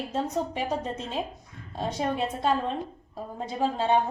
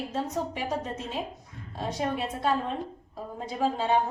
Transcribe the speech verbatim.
एकदम सोप्या पद्धतीने शेवग्याचं कालवण म्हणजे बघणार आहोत.